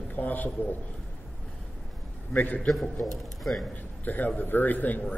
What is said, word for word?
possible, makes it difficult thing to have the very thing we're